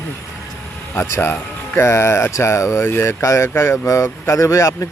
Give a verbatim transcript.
আচ্ছা আচ্ছা কাদের ভাই আপনি